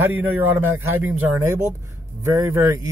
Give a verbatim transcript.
How do you know your automatic high beams are enabled? Very, very easy.